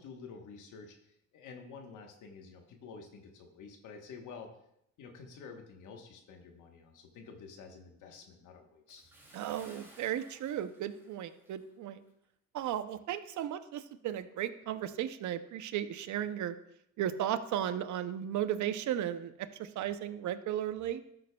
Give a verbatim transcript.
do a little research. And one last thing is, you know, people always think it's a waste, but I'd say, well, you know, consider everything else you spend your money on. So think of this as an investment, not a waste. Oh, very true. Good point. Good point. Oh, well, thanks so much. This has been a great conversation. I appreciate you sharing your your thoughts on on motivation and exercising regularly.